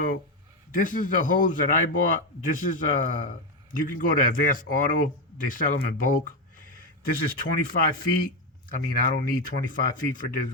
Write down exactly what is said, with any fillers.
So this is the hose that I bought. This is uh you can go to Advanced Auto. They sell them in bulk. This is twenty-five feet. I mean, I don't need twenty-five feet for this